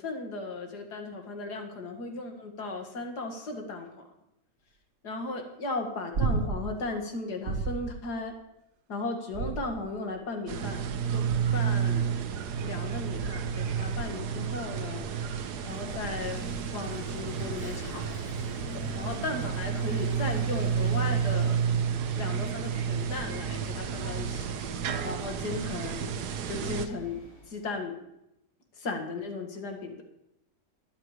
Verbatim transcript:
份的这个蛋炒饭的量可能会用到三到四个蛋黄，然后要把蛋黄和蛋清给它分开，然后只用蛋黄用来拌米饭，就拌凉的米饭，给它拌匀之后呢，然后再放进锅里面炒，然后蛋白可以再用额外的两到三个全蛋来给它拌到一起，然后煎成就煎成鸡蛋散的那种鸡蛋饼的。